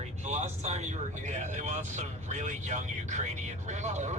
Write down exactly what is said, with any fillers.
The last time you were here, yeah, they want some really young Ukrainian rape.